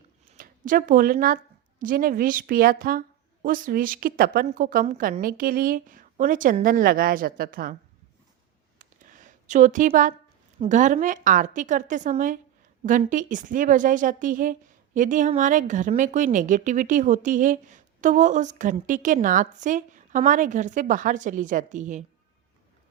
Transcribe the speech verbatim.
जब भोलेनाथ जी ने विष पिया था, उस विष की तपन को कम करने के लिए उन्हें चंदन लगाया जाता था। चौथी बात, घर में आरती करते समय घंटी इसलिए बजाई जाती है, यदि हमारे घर में कोई नेगेटिविटी होती है तो वो उस घंटी के नाद से हमारे घर से बाहर चली जाती है।